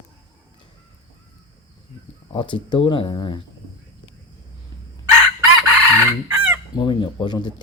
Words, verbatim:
어찌 또 나. 몸이 몸이 몇 거 정도